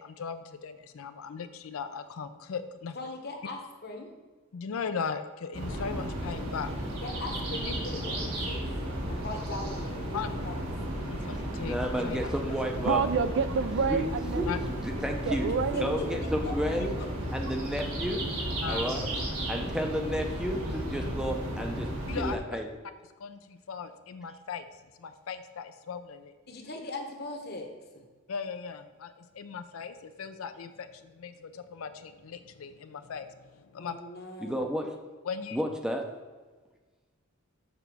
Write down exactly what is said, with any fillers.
I'm driving to the dentist now, but I'm literally like, I can't cook. No. Trying to get aspirin. You know, like, you're in so much pain, but... Get aspirin. Yeah, man, get some white rum. Oh, get the Ray. Thank you. Go get some Ray and the nephew, alright? And tell the nephew to just go and just feel that pain. It's gone too far, it's in my face. It's my face that is swollen. Did you take the antibiotics? Yeah, yeah, yeah. It's in my face. It feels like the infection moves from the top of my cheek, literally in my face. But my, you gotta watch, when you, watch that.